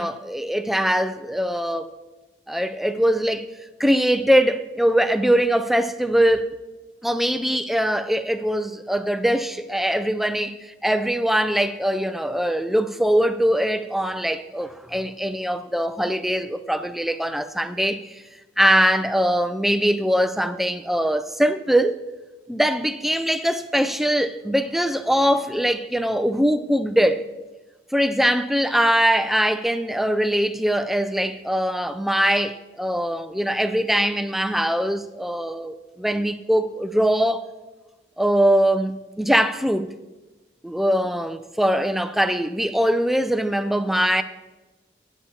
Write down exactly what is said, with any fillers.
uh, it has uh, it, it was like created, you know, wh- during a festival, or maybe uh, it, it was uh, the dish everyone everyone like uh, you know uh, looked forward to it on like uh, any, any of the holidays, probably like on a Sunday. And uh, maybe it was something uh, simple that became like a special because of, like, you know, who cooked it. For example, i i can uh, relate here as like uh, my uh, you know, every time in my house, uh, when we cook raw um, jackfruit um, for, you know, curry, we always remember my